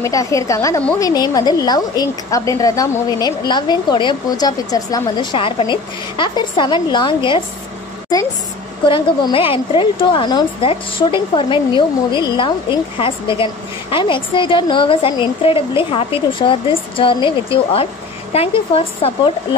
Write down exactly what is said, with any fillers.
ஆகியிருக்காங்க. அந்த movie name வந்து லவ் இங்க் அப்படின்றது தான் மூவி நேம். லவ் இங்க் உடைய பூஜா பிக்சர்ஸ்லாம் வந்து ஷேர் பண்ணி after seven long years since Kurangu Boomy, I am thrilled to announce that shooting for my new movie Love Inc has begun. I am excited, nervous and incredibly happy to share this journey with you all. Thank you for support.